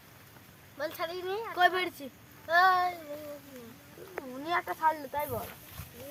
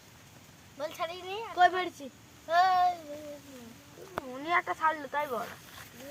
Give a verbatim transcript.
বল ছাড়ি নি কই বেড়ছি উনি একটা ছাড়লো তাই বল